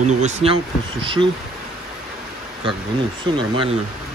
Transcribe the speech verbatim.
Он его снял, просушил. Как бы, ну, все нормально.